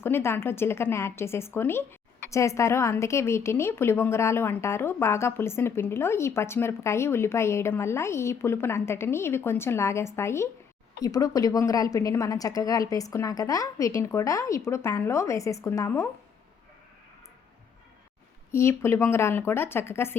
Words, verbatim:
కొని దాంట్లో జీలకర్రని యాడ్ చేసేసుకొని చేస్తారు. అందుకే వీటిని పులిబొంగరాలు అంటారు. బాగా పులిసిన పిండిలో ఈ పచ్చిమిరపకాయ ఉల్లిపాయ వేయడం వల్ల ఈ పులుపుని అంతటిని ఇవి కొంచెం లాగేస్తాయి. ఇప్పుడు పులిబొంగరాల పిండిని మనం చక్కగా కలిపేసుకున్నాం కదా, వీటిని కూడా ఇప్పుడు ప్యాన్లో వేసేసుకుందాము. ఈ పులిబొంగరాలను కూడా చక్కగా